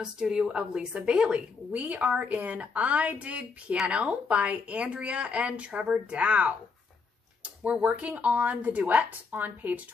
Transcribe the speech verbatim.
Studio of Lisa Bailey. We are in I Dig Piano by Andrea and Trevor Dow. We're working on the duet on page